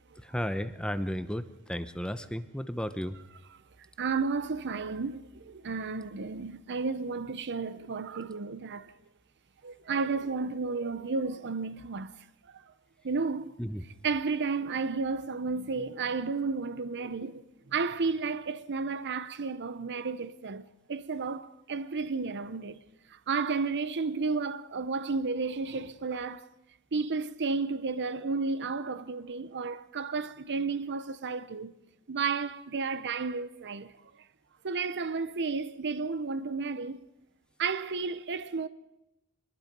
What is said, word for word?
Hi, I'm doing good. Thanks for asking. What about you? I'm also fine, and uh, I just want to share a thought with you that I just want to know your views on my thoughts. You know, Mhm. every time I hear someone say, I don't want to marry, I feel like it's never actually about marriage itself. It's about everything around it. Our generation grew up uh, watching relationships collapse, people staying together only out of duty, or couples pretending for society while they are dying inside. So when someone says they don't want to marry, I feel it's more